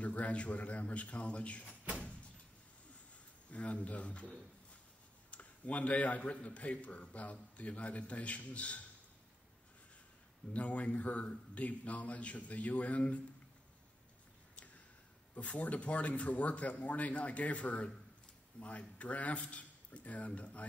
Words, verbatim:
undergraduate at Amherst College. And uh, one day I'd written a paper about the United Nations, knowing her deep knowledge of the U N. Before departing for work that morning, I gave her my draft, and I